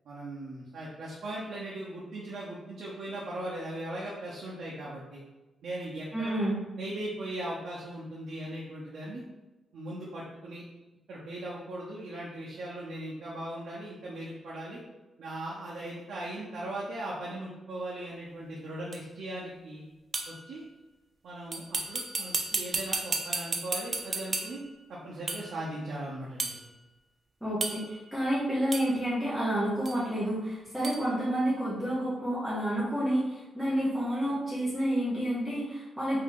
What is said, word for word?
మనం దాని ప్లస్ పాయింట్‌లనేటివి గుర్తించినా, గుర్తించకపోయినా పర్వాలేదు. అవి ఎలాగో ప్లస్ ఉంటాయి కాబట్టి, నేను ఎక్కడ హ్మ్. ఫెయిల్ అయిపోయే అవకాశం ఉంటుంది అనేటువంటి దాన్ని ముందు పట్టుకొని, ఇక్కడ ఫెయిల్ అవ్వకూడదు. ఇలాంటి విషయాల్లో నేను ఇంకా బాగుండాలి, ఇంకా మెరుగుపడాలి. నా అదంతా అయిన తర్వాతే ఆ పని ముట్టుకోవాలి అనేటువంటి దృఢ నిశ్చయానికి వచ్చి, మనం అప్పుడు మనకి ఏదైనా ఒక పని అనుకోవాలి. అది అనుకుని తప్పనిసరిగా సాధించాలనమాటండి. ఓకే. కానీ పిల్లలేంటి అంటే అలా అనుకోవట్లేదు. సరే కొంతమంది కొద్దో గొప్పో అలా అనుకోని దాన్ని ఫాలో అప్ చేసినా ఏంటి అంటే వాళ్ళకి